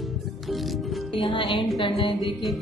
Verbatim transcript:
यहाँ एंड करना है। देखिए